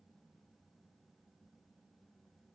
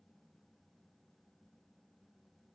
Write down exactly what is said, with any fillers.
(no speech)